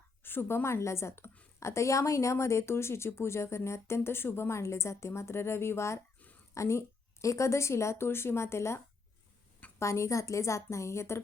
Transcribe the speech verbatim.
शुभ मानला जातो. आता या महिन्यामध्ये तुळशीची पूजा करणे अत्यंत शुभ मानले जाते. मात्र रविवार आणि एकादशीला तुळशी मातेला पाणी घातले जात नाही, हे तर